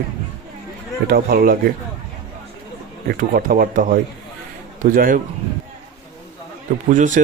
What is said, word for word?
এটাও ভালো লাগে, একটু কথাবার্তা হয়। তো যাই হোক, তো পুজো শেষ